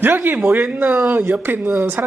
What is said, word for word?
여기 모여있는 옆에 있는 사람